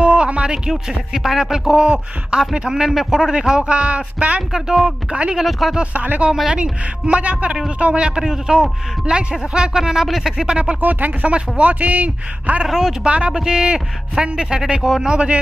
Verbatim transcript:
तो हमारे क्यूट से सेक्सी पाइनएप्पल को आपने थंबनेल में फोटो देखा होगा, स्पैम कर दो, गाली गलौज कर दो साले को। मजा नहीं, मजा कर रही हूँ दोस्तों, मजा कर रही हूँ दोस्तों। लाइक से सब्सक्राइब करना ना भूले सेक्सी पाइनएप्पल को। Thank you so much for watching. हर रोज बारह बजे संडे सैटरडे को नौ बजे